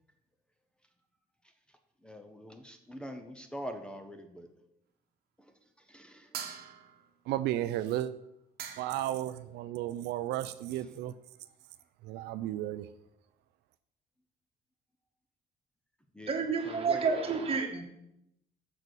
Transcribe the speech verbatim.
Yeah, we we, we done we started already, but I'm gonna be in here listening one hour, one little more rush to get through, and then I'll be ready. Yeah. Damn, you look at you getting.